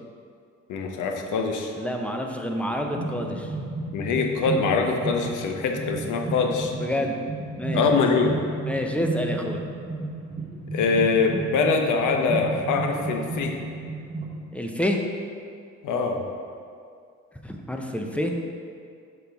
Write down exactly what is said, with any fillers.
ما تعرفش قادش؟ لا ما اعرفش غير معركة قادش. ما هي القاد معركة قادش عشان الحتة كان اسمها قادش. بجد؟ ماشي. اه امال ايه؟ ماشي اسأل يا اخويا. آه بلد على حرف الف. الف؟ اه حرف الف؟